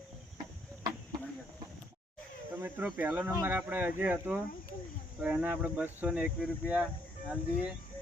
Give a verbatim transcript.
તો મિત્રો પહેલો નંબર આપણે અજય હતો, તો એને આપણે બસો ને એકવીસ રૂપિયા આપી દઈએ.